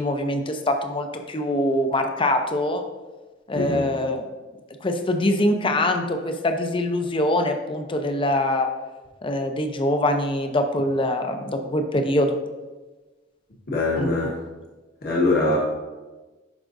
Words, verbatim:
il movimento è stato molto più marcato, eh, questo disincanto, questa disillusione appunto della, eh, dei giovani dopo, il, dopo quel periodo. Bene, e allora